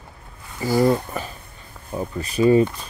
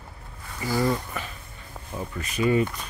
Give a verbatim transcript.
Yeah, hot pursuit.